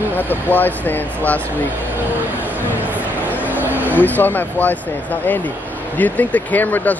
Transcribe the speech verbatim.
At the fly stands last week. We saw him at fly stands. Now, Andy, do you think the camera does